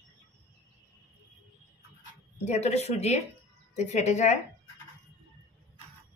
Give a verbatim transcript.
যেহেতু এটা সুজি তাই ফেটে যায়।